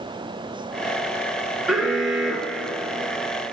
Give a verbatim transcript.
(no speech)